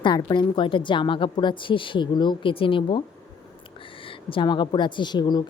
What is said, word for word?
তারপরে আমি কয়েকটা জামা কাপড় আছে সেগুলোও কেচে নেব। জামা কাপড় আছে সেগুলো